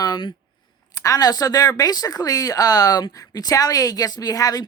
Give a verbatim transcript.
Um, I don't know. So they're basically um, retaliating against me having